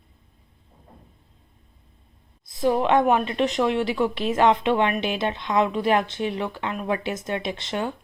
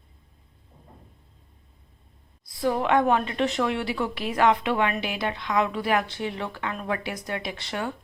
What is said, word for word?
So I wanted to show you the cookies after one day, that how do they actually look and what is their texture.